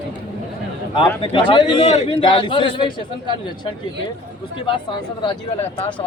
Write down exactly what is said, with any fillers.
आपने कहा कि डायलिसिस रेलवे स्टेशन का निरीक्षण किए थे, उसके बाद सांसद राजीव लगातार